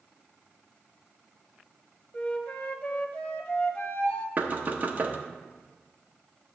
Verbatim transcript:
(no speech)